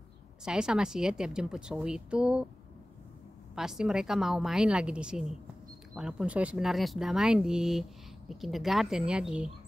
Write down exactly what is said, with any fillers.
Saya sama Sia tiap jemput Zoe itu pasti mereka mau main lagi di sini. Walaupun Zoe sebenarnya sudah main di di kindergarten ya, di